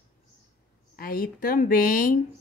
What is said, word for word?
Aí também